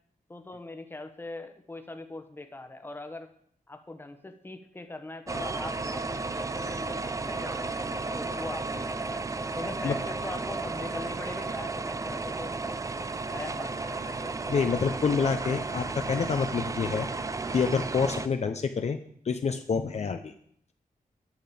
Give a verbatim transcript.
तो तो मेरे ख्याल से कोई सा भी कोर्स बेकार है। और अगर आपको ढंग से सीख के करना है तो आप नहीं, मतलब कुल मिला के आपका कहने का मतलब ये है कि अगर कोर्स अपने ढंग से करें तो इसमें स्कोप है आगे।